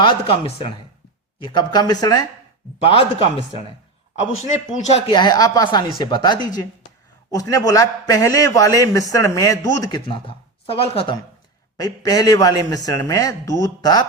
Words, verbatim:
बाद का मिश्रण है। ये कब का मिश्रण है? बाद का मिश्रण है। अब उसने पूछा क्या है, आप आसानी से बता दीजिए। उसने बोला पहले वाले मिश्रण में दूध कितना था। सवाल खत्म। भाई पहले वाले मिश्रण में दूध था